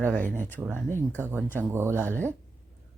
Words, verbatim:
అయినాయి చూడండి, ఇంకా కొంచెం గోలాలి.